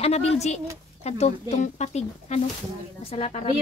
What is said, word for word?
Anabil G. Kadto tong patig ano. Masala para